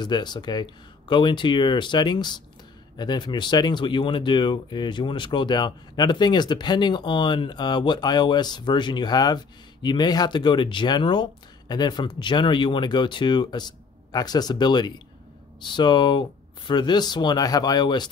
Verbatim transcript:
is this, okay? Go into your settings, and then from your settings, what you want to do is you want to scroll down. Now the thing is, depending on uh, what iOS version you have, you may have to go to General, and then from General you want to go to Accessibility. So for this one, I have iOS